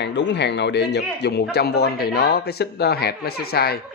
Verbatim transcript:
Hàng đúng hàng nội địa Nhật dùng một trăm vôn thì nó cái xích nó hẹp nó sẽ sai.